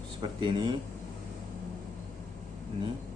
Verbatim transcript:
seperti ini. Ini